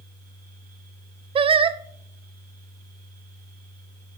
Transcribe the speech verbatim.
(no speech)